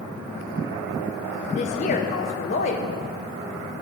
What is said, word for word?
This here calls for loyalty.